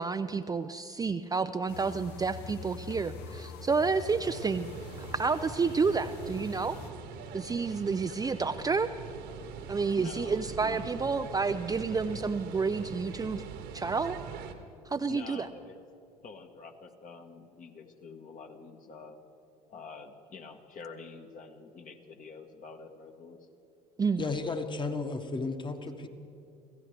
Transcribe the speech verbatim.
blind people see, helped one thousand deaf people hear. So it's interesting. How does he do that? Do you know? Is he, is he a doctor? I mean, is he inspire people by giving them some great YouTube channel? How does he no, do that? It's philanthropic. Um, he gives to a lot of these, uh, uh, you know, charities, and he makes videos about it. Right? Mm. Yeah, he got a channel of philanthropy.